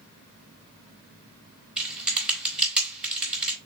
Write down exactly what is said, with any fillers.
(no speech)